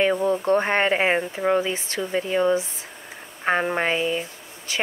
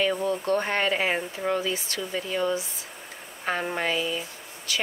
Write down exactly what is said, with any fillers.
I will go ahead and throw these two videos on my